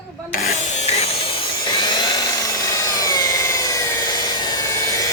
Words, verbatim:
(no speech)